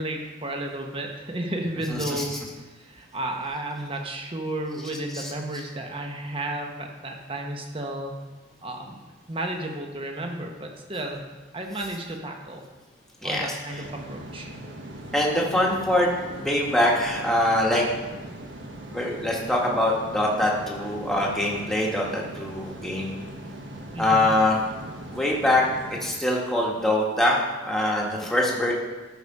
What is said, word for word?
late for a little bit, even though I, I'm not sure within the memories that I have at that time is still um, manageable to remember, but still, I've managed to tackle all Yes. that kind of approach. And the fun part payback, uh, like well, let's talk about Dota two uh, gameplay, Dota two game. Mm-hmm. Uh, Way back, it's still called Dota. Uh, the first ver-